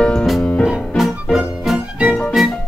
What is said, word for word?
(no speech)